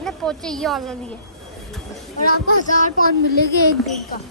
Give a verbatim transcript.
पहुंचे ये वाला लिए और आपको हजार पाउंड मिलेगी एक दिन का।